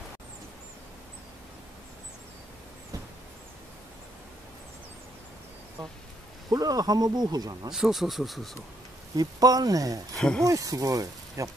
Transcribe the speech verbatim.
これはハムボーフじゃない？そうそうそうそうそう。いっぱいあるね。すごいすごい。やっ